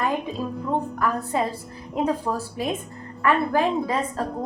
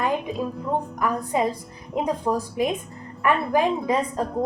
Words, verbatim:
try to improve ourselves in the first place, and when does a coach